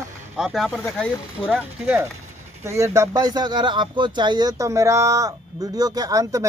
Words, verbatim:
आप यहाँ पर दिखाइए पूरा, ठीक है। तो ये डब्बा ऐसा अगर आपको चाहिए तो मेरा वीडियो के अंत में